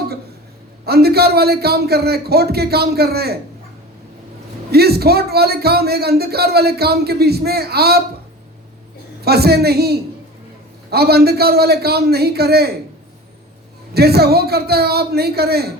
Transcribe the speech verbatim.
अंधकार वाले काम कर रहे हैं, खोट के काम कर रहे हैं। इस खोट वाले काम, एक अंधकार वाले काम के बीच में आप फंसे नहीं, आप अंधकार वाले काम नहीं करें। जैसा वो करता है आप नहीं करें।